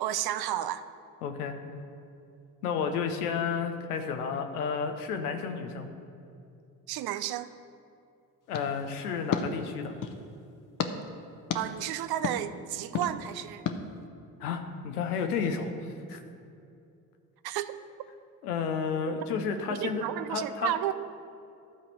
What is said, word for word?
我想好了。OK，那我就先开始了啊。呃，是男生女生？是男生。呃，是哪个地区的？哦，你是说他的籍贯还是？啊，你这还有这一手？呃，就是他现在他他。